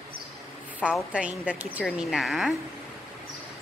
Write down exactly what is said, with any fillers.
Falta ainda aqui terminar.